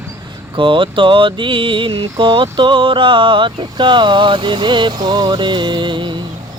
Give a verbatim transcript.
কতদিন কত রাত কাঁদলে পরে